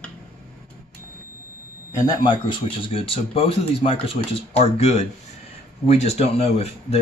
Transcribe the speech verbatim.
And that micro switch is good. So both of these micro switches are good. We just don't know if they're